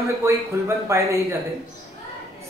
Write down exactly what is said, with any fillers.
में कोई खुलबन पाए नहीं जाते।